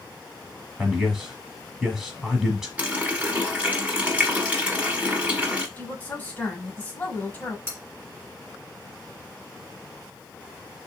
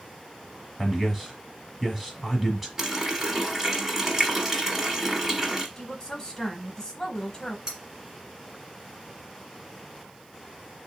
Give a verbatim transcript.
And yes, yes, I did. You look so stern with a slow little trope.